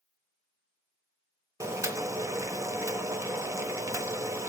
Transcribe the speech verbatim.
(no speech)